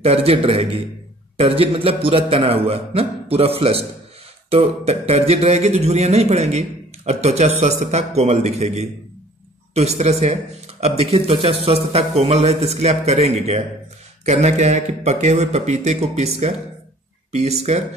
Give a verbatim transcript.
Turgid रहेगी। Turgid मतलब पूरा तना हुआ ना, पूरा फ्लश्ड। तो टर्जिड रहेगी तो झुर्रियां नहीं पड़ेंगी और त्वचा स्वस्थ तथा कोमल दिखेगी। तो इस तरह से है। अब देखिए त्वचा स्वस्थ तथा कोमल रहे तो इसके लिए आप करेंगे क्या, करना क्या है कि पके हुए पपीते को पीसकर पीसकर